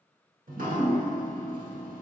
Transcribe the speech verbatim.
(no speech)